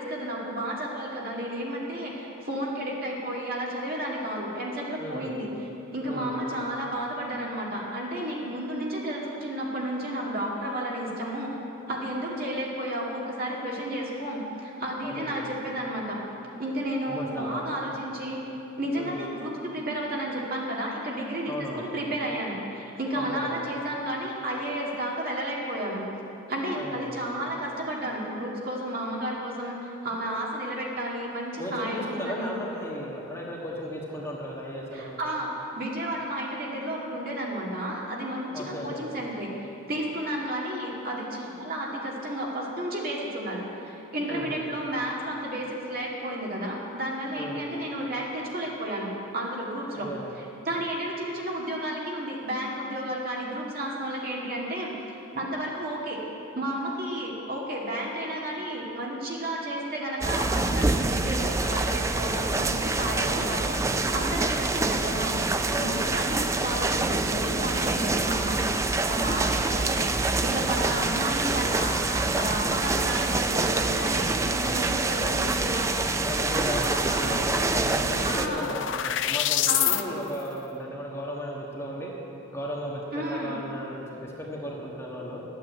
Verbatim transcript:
కదా నాకు బాగా చదవాలి కదా! నేనేమంటే ఫోన్‌కి అడిక్ట్ అయిపోయి అలా చదివేదాన్ని కాదు. ఎంసెట్‌లో పోయింది. ఇంక మా అమ్మ చాలా బాధపడ్డారనమాట. అంటే నీకు ముందు నుంచే తెలుసు చిన్నప్పటి నుంచి నాకు డాక్టర్ అవ్వాలని ఇష్టము. అది ఎందుకు చేయలేకపోయావు? ఒకసారి క్వెషన్ చేసుకో. అది ఇది నాకు చెప్పేదనమాట. ఇంక నేను అబ్బా! చాలా బాగా ఆలోచించి నిజంగానే గ్రూప్స్‌కి ప్రిపేర్ అవుతానని చెప్పాను కదా! ఇక డిగ్రీ తీసేసుకొని అవునవును. ప్రిపేర్ అయ్యాను. ఇంకా అలా ఓకే. అలా చేశాను కానీ ఐఏఎస్ దాకా వెళ్ళలేకపోయాను. అంటే అది అయ్యో! చాలా కష్టపడ్డాను. గ్రూప్స్ కోసం, మా అమ్మగారి కోసం ఆమె ఆశ నిలబెట్టాలి, మంచి కోచింగ్ స్థాయిలో తీసుకున్నారా? ఉండాలి. నార్మల్‌గా ఈ అక్కడ ఇక్కడ కోచింగ్ తీసుకుంటూ ఉంటారు కదా! ఐఏఎస్ అని. ఆ! విజయవాడ మా ఇంటి దగ్గరలో ఒకటుండేదనమాట. అది మంచిగా ఓకే. ఓకే. కోచింగ్ సెంటరే. తీసుకున్నాను కానీ, అది చాలా అతి కష్టంగా ఫస్ట్ నుంచి బేసిక్స్ ఉండాలి. హుహు. ఇంటర్మీడియేట్‌లో మ్యాథ్స్‌లో అంత బేసిక్స్ లేకపోయింది గదా! దానివల్ల ఏంటి హ్మ్. అంటే నేను ర్యాంక్ తెచ్చుకోలేకపోయాను అందులో గ్రూప్స్‌లో. అదే. అదే. కానీ ఏంటంటే చిన్న చిన్న ఉద్యోగాలకి ఉంది. బ్యాంక్ ఉద్యోగాలు కానీ, గ్రూప్స్ రాసినోళ్ళకేంటి అంటే అంతవరకు ఓకే. మా అమ్మకి ఓకే. బ్యాంక్ అయినా గానీ మంచిగా చేస్తే గనక మంచిగా ఎడ్యుకేషన్ చదివించుకోవచ్చు. మంచి స్థాయిలో ఉండాలి. అందరూ చెప్తుంటారు. తక్కువొచ్చి చదివించుకోవాలి. మంచి స్థాయిలో ఎదిగించుకోవాలి. అని బాగా చెప్తే ఇంక వాళ్ళ అమ్మాయి అన్న వాళ్ళ అమ్మా నాన్నలాగా వాళ్ళు చదివించాలి. మంచిగా చదివించాలి. మంచిగా ఆ! మంచి సమాజంలో ఆ! ఉండి ఒక దాన్నేమంటారు గౌరవమైన వృత్తిలో ఉండి, గౌరవంగా బతికేలాగా హ్మ్. ఉన్న రెస్పెక్ట్‌ని కోరుకుంటున్నారు వాళ్ళు.